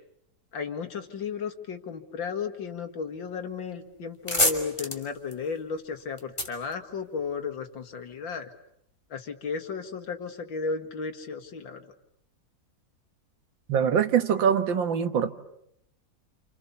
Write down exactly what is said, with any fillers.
Hay muchos libros que he comprado que no he podido darme el tiempo de terminar de leerlos, ya sea por trabajo o por responsabilidades. Así que eso es otra cosa que debo incluir sí o sí, la verdad. La verdad es que has tocado un tema muy importante.